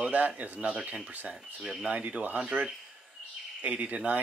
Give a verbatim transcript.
That is another ten percent. So we have ninety to one hundred, eighty to ninety.